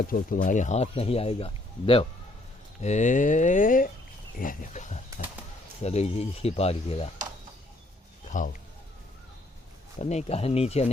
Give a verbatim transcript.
तो तुम्हारे हाथ नहीं आएगा। दो ए ये देखो, चलो इसी पार गिरा, खाओ। पर नहीं कहा नीचे नहीं।